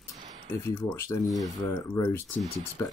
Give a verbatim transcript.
if you've watched any of uh, Rose Tinted Spectre.